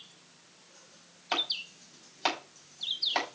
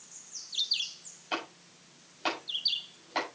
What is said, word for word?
(no speech)